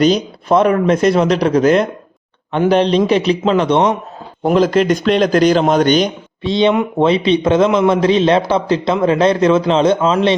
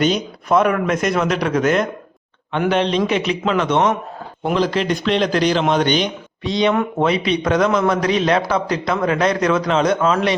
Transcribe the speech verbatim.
Forward message வந்துட்டு இருக்குது. அந்த லிங்கை கிளிக் பண்ணதும் உங்களுக்கு டிஸ்பிளேல தெரிகிற மாதிரி பிஎம்ஒய்பி பிரதம மந்திரி லேப்டாப் திட்டம் ரெண்டாயிரத்தி இருபத்தி நாலு ஆன்லைன்